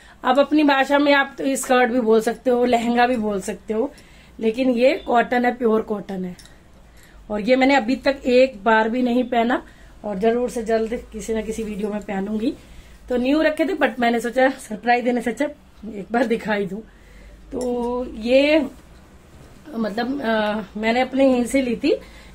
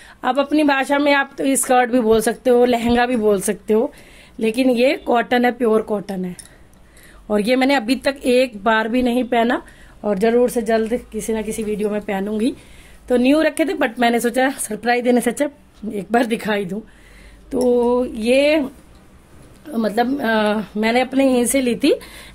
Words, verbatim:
आप अपनी भाषा में आप तो स्कर्ट भी बोल सकते हो, लहंगा भी बोल सकते हो, लेकिन ये कॉटन है, प्योर कॉटन है। और ये मैंने अभी तक एक बार भी नहीं पहना और जरूर से जल्द किसी ना किसी वीडियो में पहनूंगी। तो न्यू रखे थे बट मैंने सोचा सरप्राइज देने से अच्छा एक बार दिखाई दूं। तो ये मतलब आ, मैंने अपने यहीं से ली थी